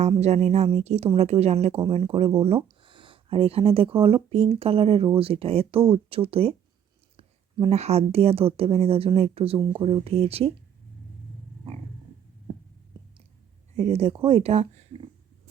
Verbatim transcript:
নাম জানি না আমি কি, তোমরা কেউ জানলে কমেন্ট করে বলো। আর এখানে দেখো হলো পিঙ্ক কালারের রোজ, এটা এত উঁচুতে মানে হাত দিয়ে ধরতে পারিনি, তার জন্য একটু জুম করে উঠিয়েছি। এই যে দেখো এটা